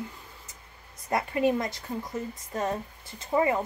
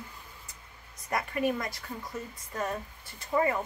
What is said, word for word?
So that pretty much concludes the tutorial.